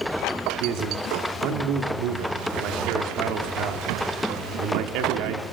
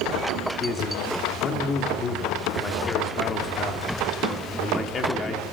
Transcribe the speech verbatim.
He is an unmoved mover, like Harris Reynolds about. And like every guy